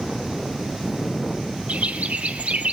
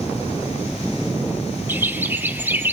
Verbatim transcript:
(no speech)